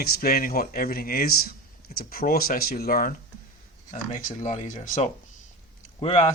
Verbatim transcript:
explaining what everything is. It's a process you learn and it makes it a lot easier. So we're asked